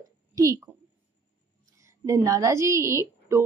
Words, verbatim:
ठीक हूँ। Then दादाजी एक